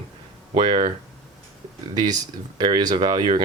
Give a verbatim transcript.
where these areas of value are